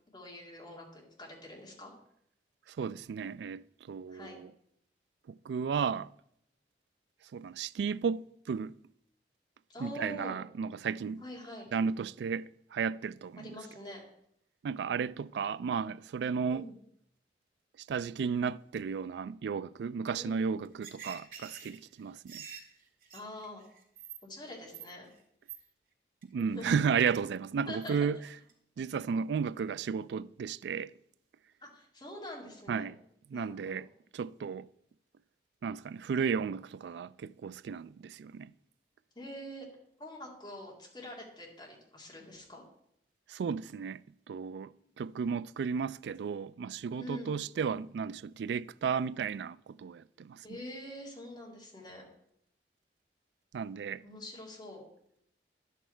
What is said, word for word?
どういう音楽聴かれてるんですか？そうですね。えっはい。と、僕は、そうだな、シティポップおみたいなのが最近、ー、はいはい。ジャンルとして流行ってると思ありうんですけど、ますね。なんかあれとか、まあ、それのうん。下敷きになってるような洋楽、昔のうん。洋楽とかが好きで聴きますね。ああ、おしゃれですね。うん。ありがとうございます。なんか僕、実はその音楽が仕事でして、あ、そうなんですはい。ね。なんで、ちょっと、なんですかね、古い音楽とかが結構好きなんですよね。へえ、音楽を作られてたりとかするんですか？そうですね。えっと、曲も作りますけど、まあ、仕事とうん。しては、なんでしょう、ディレクターみたいなことをやってますね。ええ、そうなんですね。なんで、面白そう。